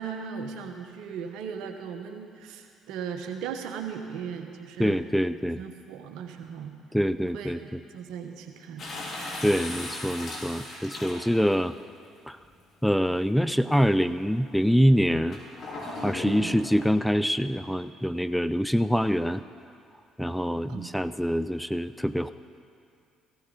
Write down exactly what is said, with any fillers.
啊，偶像剧，还有那个我们的《神雕侠侣》，就是对对对。很火那时候，对对会对对。坐在一起看。对，没错没错，而且我记得，呃，应该是二零零一年，二十一世纪刚开始，然后有那个《流星花园》，然后一下子就是特别火。